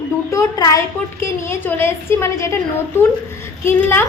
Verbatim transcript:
দুটো ট্রাইপড কে নিয়ে চলে এসেছি, মানে যেটা নতুন কিনলাম